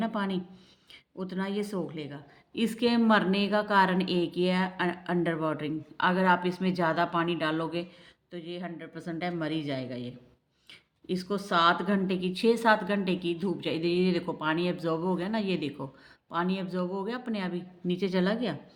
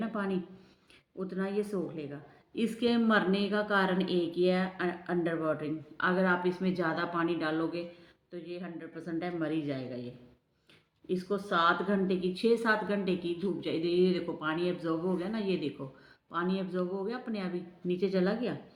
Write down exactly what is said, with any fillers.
ना पानी उतना ये सोख लेगा। इसके मरने का कारण एक ही है, अंडर वाटरिंग। अगर आप इसमें ज़्यादा पानी डालोगे तो ये हंड्रेड परसेंट है मर ही जाएगा। ये इसको सात घंटे की छः सात घंटे की धूप चाहिए। ये देखो पानी एब्जॉर्ब हो गया ना, ये देखो पानी एब्जॉर्ब हो गया अपने आप ही नीचे चला गया।